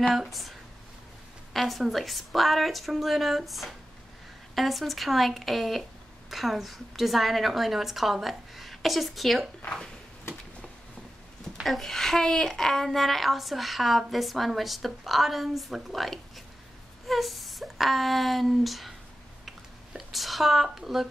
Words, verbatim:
Notes. And this one's like Splatter, it's from Blue Notes. And this one's kind of like a kind of design, I don't really know what it's called, but it's just cute. Okay, and then I also have this one, which the bottoms look like this, and the top look